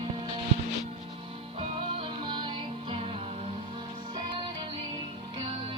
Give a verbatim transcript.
(no speech)